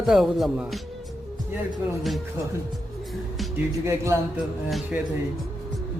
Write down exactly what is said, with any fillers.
বুঝলাম না ডিউটি করে ক্লান্ত শুয়ে থাকি